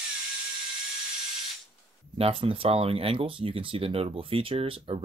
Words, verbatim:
Now from the following angles, you can see the notable features,